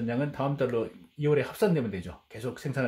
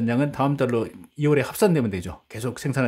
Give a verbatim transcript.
양은 다음 달로 이월에 합산되면 되죠. 계속 생산을